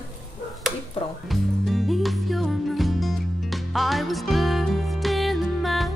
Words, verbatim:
E pronto.